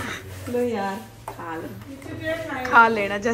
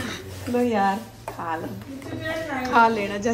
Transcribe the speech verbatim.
लो यार खा लो खा लेना।